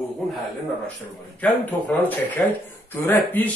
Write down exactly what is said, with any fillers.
uyğun həllin araşdırılır. Gəlin toxranı çəkək, görək biz